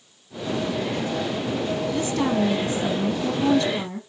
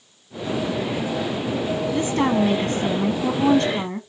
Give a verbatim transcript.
This time with the seventh of Horsepower,